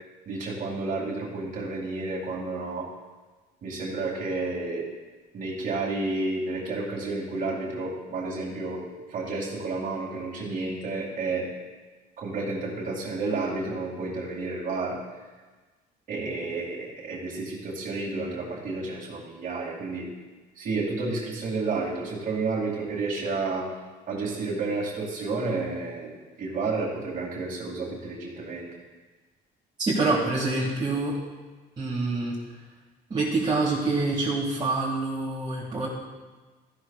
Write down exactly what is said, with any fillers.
dice quando l'arbitro può intervenire, quando no. Mi sembra che nei chiari, nelle chiare occasioni in cui l'arbitro, ad esempio, fa gesto con la mano che non c'è niente, è completa interpretazione dell'arbitro, non può intervenire il V A R. E, e queste situazioni durante la partita ce ne sono migliaia, quindi sì, è tutta a discrezione dell'arbitro. Se trovi un arbitro che riesce a, a gestire bene la situazione, il V A R potrebbe anche essere usato intelligentemente. Sì, però per esempio, mh, metti caso che c'è un fallo e poi